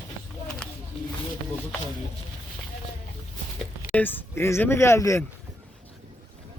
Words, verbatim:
Denize mi geldin?